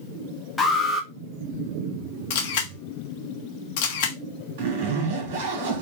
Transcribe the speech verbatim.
(no speech)